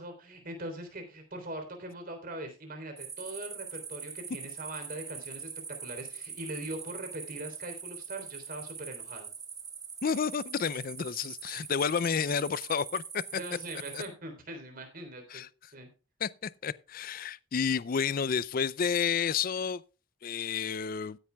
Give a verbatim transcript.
Entonces, que por favor toquémosla otra vez. Imagínate todo el repertorio que tiene esa banda de canciones espectaculares y le dio por repetir a Sky Full of Stars. Yo estaba súper enojado. Tremendo. Devuelva mi dinero, por favor. No, sí, pero, pues imagínate. Sí. Y bueno, después de eso, eh,